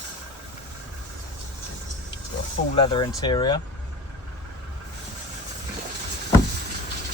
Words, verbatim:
Got a full leather interior.